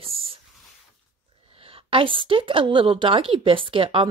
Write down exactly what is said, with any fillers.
I stick a little doggy biscuit on